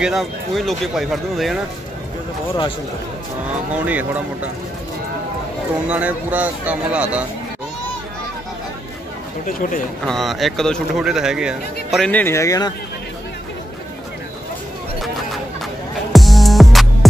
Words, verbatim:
ਇਹਦਾ ਕੋਈ ਲੋਕੀ ਪਾਈ ਫਿਰਦੇ ਹੁੰਦੇ ਆ ਨਾ, ਬਹੁਤ ਰਸ਼ ਹੁੰਦਾ। ਹਾਂ ਹੁਣ ਹੀ ਥੋੜਾ ਮੋਟਾ ਕਰੋਨਾ ਨੇ ਪੂਰਾ ਕੰਮ ਲਾਤਾ। ਛੋਟੇ ਛੋਟੇ ਹਾਂ ਇੱਕ ਦੋ ਛੋਟੇ ਛੋਟੇ ਤਾਂ ਹੈਗੇ ਆ ਪਰ ਇੰਨੇ ਨਹੀਂ ਹੈਗੇ ਨਾ।